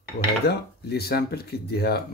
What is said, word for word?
وهذا لي سامبل كيديها